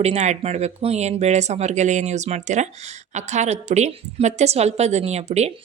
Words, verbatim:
ಪುಡಿನ ಆ್ಯಡ್ ಮಾಡಬೇಕು. ಏನು ಬೇಳೆ ಸಾಂಬಾರಿಗೆಲ್ಲ ಏನು ಯೂಸ್ ಮಾಡ್ತೀರಾ ಆ ಖಾರದ ಪುಡಿ ಮತ್ತು ಸ್ವಲ್ಪ ಧನಿಯಾ ಪುಡಿ